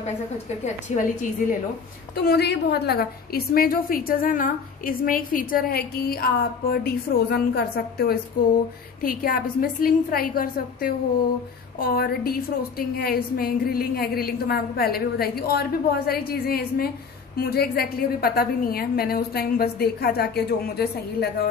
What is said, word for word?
पैसा खर्च करके अच्छी वाली चीज ही ले लो। तो मुझे ये बहुत लगा। इसमें जो फीचर्स है ना, इसमें एक फीचर है कि आप डीफ्रोजन कर सकते हो इसको, ठीक है, आप इसमें स्लिम फ्राई कर सकते हो, और डीफ्रोस्टिंग है इसमें, ग्रिलिंग है, ग्रिलिंग तो मैं आपको पहले भी बताई थी, और भी बहुत सारी चीजें हैं इसमें। मुझे एग्जैक्टली अभी पता भी नहीं है, मैंने उस टाइम बस देखा जाके जो मुझे सही लगा